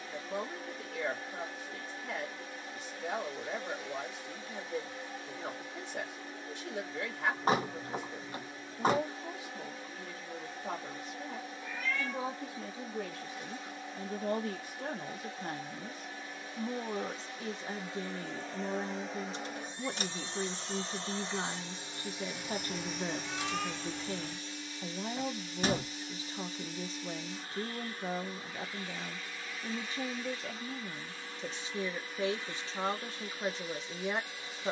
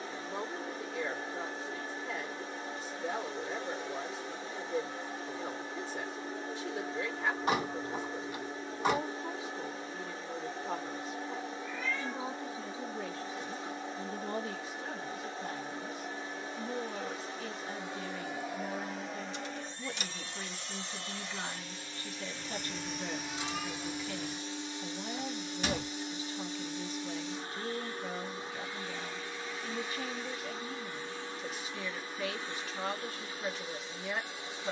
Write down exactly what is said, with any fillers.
The moment that the air crossed Snape's head, the spell, or whatever it was, seemed to have been taken off the princess, and she lived very happily with her husband. The whole household greeted her with proper respect, and Glaucus met her graciously, and with all the externals of kindness. "Morals is a dirty life. What do you think, for instance, of these lines?" she said, touching the verse with her bouquet. A wild voice was talking this way, to and fro, and up and down, in the chambers of memory, that sneered at faith as childish and credulous, and yet her